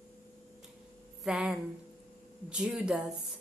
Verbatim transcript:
Then Judas